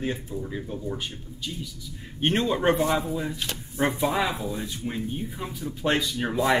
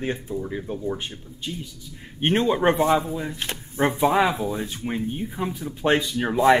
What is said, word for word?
the authority of the Lordship of Jesus. You know what revival is? Revival is when you come to the place in your life